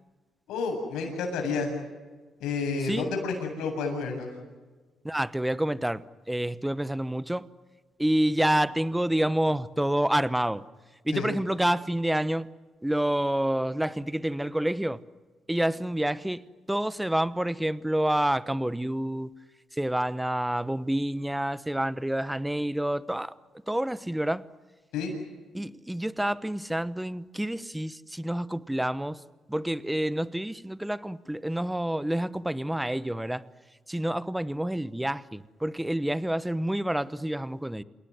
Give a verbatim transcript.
Oh, me encantaría. Eh, ¿Dónde, ¿Sí? por ejemplo, podemos irnos? Nada, te voy a comentar. Eh, estuve pensando mucho y ya tengo, digamos, todo armado. Viste, por ejemplo, cada fin de año, los, la gente que termina el colegio, ellos hacen un viaje, todos se van, por ejemplo, a Camboriú, se van a Bombiña, se van a Río de Janeiro, todo, todo Brasil, ¿verdad? Sí, Y, y yo estaba pensando en qué decís si nos acoplamos, porque eh, no estoy diciendo que la comple- nos, les acompañemos a ellos, ¿verdad? Sino acompañemos el viaje, porque el viaje va a ser muy barato si viajamos con ellos.